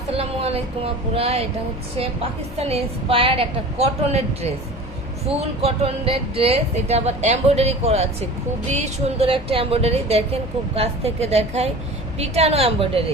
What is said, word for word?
আসসালামু আলাইকুম আপুরা, এটা হচ্ছে পাকিস্তানি ইন্সপায়ার্ড একটা কটনের ড্রেস, ফুল কটনের ড্রেস। এটা আবার এমব্রয়ডারি করা আছে, খুবই সুন্দর একটা এমব্রয়ডারি। দেখেন, খুব কাছ থেকে দেখায়, পিটানো এমব্রয়ডারি।